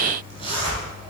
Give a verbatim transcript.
(no speech)